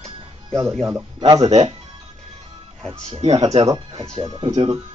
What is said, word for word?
ヤード、ヤード。合わせてはちヤード。今はちヤード ?はちヤード。はちヤード。